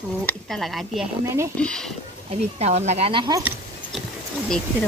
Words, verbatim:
तो इतना लगा दिया है मैंने, अभी इतना और लगाना है, तो देखते रहो।